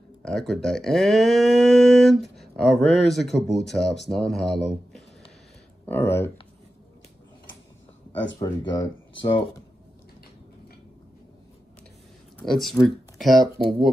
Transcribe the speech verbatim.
Acrodite. And our rare is a Kabutops, non-hollow. All right. That's pretty good. So let's recap what